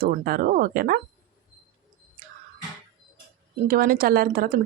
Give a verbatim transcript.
చేస్తూ ఉంటారు. ఓకేనా, ఇంకేమైనా చల్లారిన తర్వాత